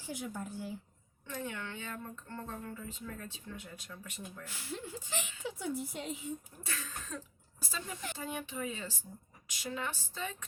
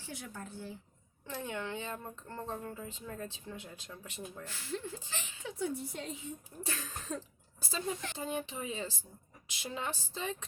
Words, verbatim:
Myślę, że bardziej. No nie wiem, ja mog mogłabym robić mega dziwne rzeczy, bo się nie boję. To co dzisiaj? Następne pytanie to jest trzynaste.